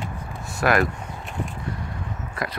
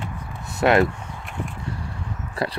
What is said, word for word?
So, catch